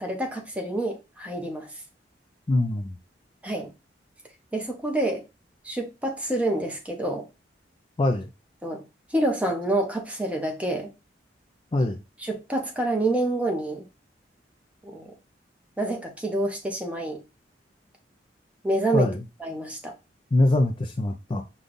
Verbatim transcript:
されたカプセルに入ります。うん。はい。で、そこで出発するんですけど、はい。とヒロさんのカプセルだけはい。出発からにねんごに、こうなぜか起動してしまい、目覚めてしはい。まいました。目覚めてしまった。